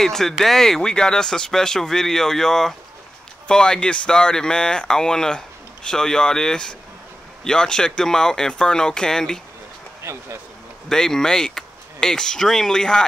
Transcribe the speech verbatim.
Hey, today we got us a special video, y'all. Before I get started, man, I want to show y'all this. Y'all check them out, Inferno Candy. They make extremely hot